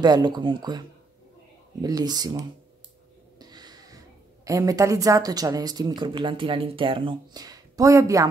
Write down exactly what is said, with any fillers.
Bello comunque, bellissimo. È metallizzato e c'ha questi micro brillantina all'interno. Poi abbiamo